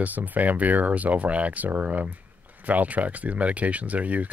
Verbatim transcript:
There's some Famvir or Zovrax or um, Valtrex, these medications that are used